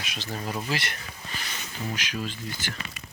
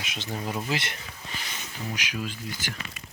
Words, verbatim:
Що з ними робити, тому що ось дивіться,